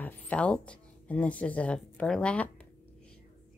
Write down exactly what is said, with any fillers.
felt, and this is a burlap.